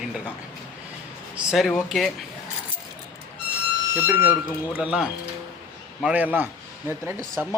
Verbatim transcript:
அப்படின்றதான். சரி, ஓகே. எப்படிங்க இருக்குது உங்கள் ஊர்லெல்லாம் மழையெல்லாம்? நேற்று நைட்டு செம்ம